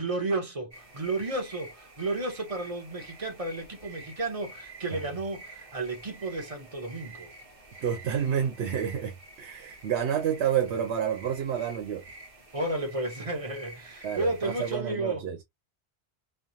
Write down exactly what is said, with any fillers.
glorioso, glorioso, glorioso para los mexicanos, para el equipo mexicano que le ganó al equipo de Santo Domingo. Totalmente. Ganaste esta vez, pero para la próxima gano yo. Órale, pues. Cuídate mucho, amigo. Noches.